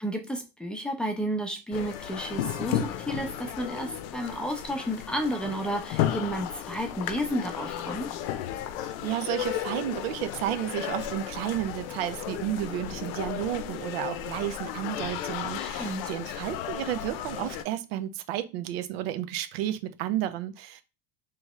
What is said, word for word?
Und gibt es Bücher, bei denen das Spiel mit Klischees so subtil ist, dass man erst beim Austausch mit anderen oder eben beim zweiten Lesen darauf kommt? Ja, solche feinen Brüche zeigen sich oft in kleinen Details wie ungewöhnlichen Dialogen oder auch leisen Andeutungen. Sie entfalten ihre Wirkung oft erst beim zweiten Lesen oder im Gespräch mit anderen.